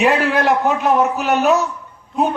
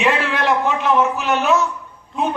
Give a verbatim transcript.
ఏడు వేల కోట్ల వర్కులలో